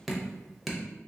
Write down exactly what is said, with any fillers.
(no speech)